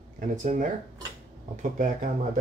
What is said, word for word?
and it's in there. I'll put back on my